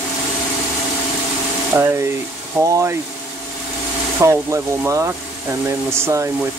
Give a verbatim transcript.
a high cold level mark, and then the same with